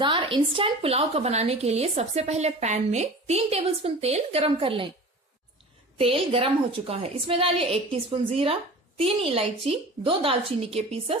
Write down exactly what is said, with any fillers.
दार इंस्टेंट पुलाव को बनाने के लिए सबसे पहले पैन में तीन टेबलस्पून तेल गरम कर लें। तेल गरम हो चुका है, इसमें डालिए एक टीस्पून जीरा, तीन इलायची, दो दालचीनी के पीसेस,